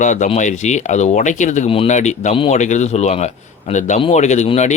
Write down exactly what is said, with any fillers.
தம் ஆயிடுச்சு. அதை உடைக்கிறதுக்கு முன்னாடி தம் உடைக்கிறதுன்னு சொல்லுவாங்க. அந்த தம் உடைக்கிறதுக்கு முன்னாடி